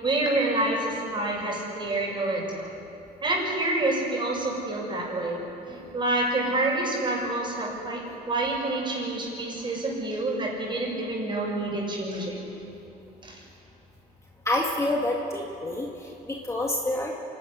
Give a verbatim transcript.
we realize his pride has cleared a little. And I'm curious if you also feel that way. Like your Harvey struggles have qui- quietly changed pieces of you that you didn't even know needed changing. I feel that deeply because there are